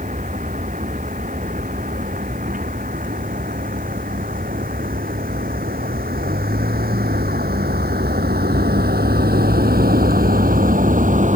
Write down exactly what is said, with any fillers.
(no speech)